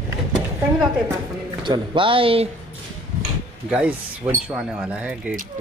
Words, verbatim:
चलो bye guys, Vanshu आने वाला है गेट पे।